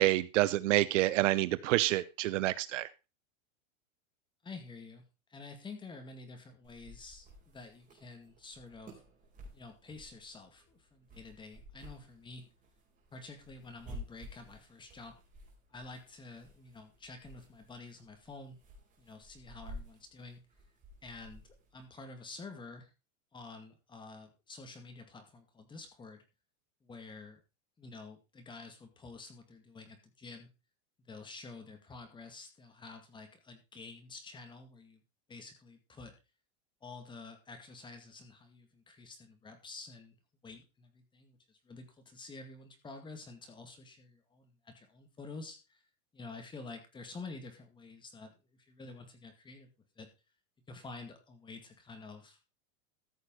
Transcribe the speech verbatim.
doesn't make it and I need to push it to the next day. I hear you. And I think there are many different ways that you can sort of, you know, pace yourself from day to day. I know for me, particularly when I'm on break at my first job, I like to, you know, check in with my buddies on my phone, you know, see how everyone's doing. And I'm part of a server on a social media platform called Discord where, you know, the guys will post what they're doing at the gym. They'll show their progress. They'll have like a gains channel where you basically put all the exercises and how you've increased in reps and weight and everything, which is really cool to see everyone's progress and to also share your own and add your own photos. You know, I feel like there's so many different ways that if you really want to get creative with it, you can find a way to kind of